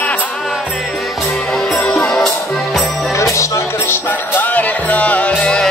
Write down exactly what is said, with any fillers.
Krishna Krishna Hare Hare